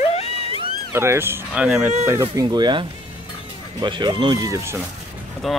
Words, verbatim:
ryż. Ania mnie tutaj dopinguje. Chyba się już nudzi dziewczyna. A to